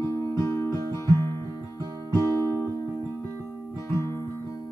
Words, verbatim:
(no speech)